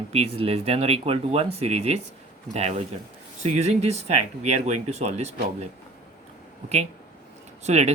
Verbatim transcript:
P is less than or equal to one, series is divergent. So using this fact, we are going to solve this problem. Okay. So let us